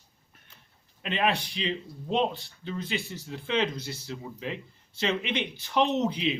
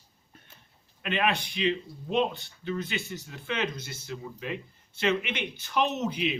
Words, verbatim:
and it asks you what the resistance to the third resistor would be. So if it told you